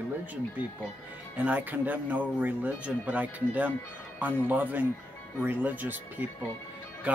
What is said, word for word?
religion people, and I condemn no religion, but I condemn unloving religious people.